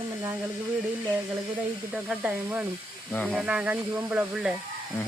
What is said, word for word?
நாங்களுக்கு வீடு இல்லை, எங்களுக்கு தைக்கிட்ட கட்டாயம் வேணும். நாங்கள் அஞ்சு பொம்பளை பிள்ளை.